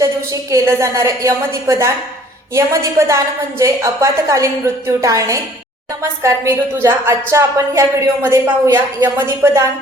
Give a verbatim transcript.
दिवशी केलं जाणारं यमदीपदान. यमदीपदान म्हणजे आपत्कालीन मृत्यू टाळणे. नमस्कार, मी ऋतुजा. आजच्या आपण या व्हिडिओमध्ये पाहूया यमदीपदान